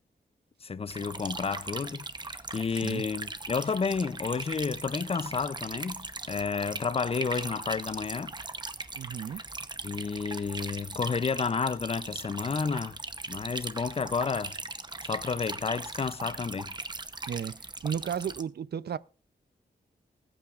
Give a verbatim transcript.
Você conseguiu comprar tudo. E eu tô bem, hoje eu tô bem cansado também. É, eu trabalhei hoje na parte da manhã Uhum. e correria danada durante a semana, mas o bom é que agora é só aproveitar e descansar também. É. No caso, o, o teu trabalho